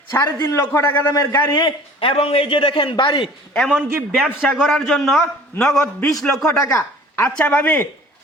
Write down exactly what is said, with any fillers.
সাড়ে তিন লক্ষ টাকা দামের গাড়ি এবং এই যে দেখেন বাড়ি, এমনকি ব্যবসা করার জন্য নগদ বিশ লক্ষ টাকা। আচ্ছা ভাবি,